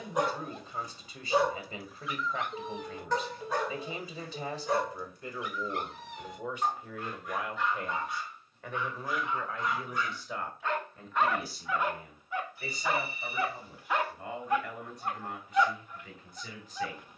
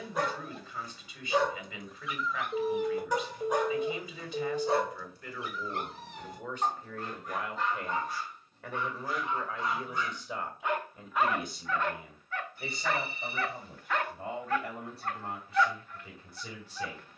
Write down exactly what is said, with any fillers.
Halfway through the Constitution had been pretty practical dreamers. They came to their task after a bitter war and a worse period of wild chaos, and they had learned where idealism stopped and idiocy began. They set up a republic with all the elements of democracy that they considered safe.